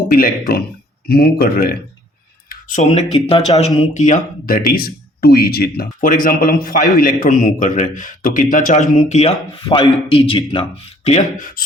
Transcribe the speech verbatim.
Electron move कर रहे हैं, सो हमने कितना चार्ज मूव किया, दैट इज टू ई जितना। फॉर एग्जाम्पल हम फाइव इलेक्ट्रॉन मूव कर रहे हैं तो कितना चार्ज मूव किया, फाइव ई जितना। क्लियर।